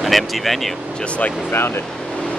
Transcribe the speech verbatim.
An empty venue, just like we found it.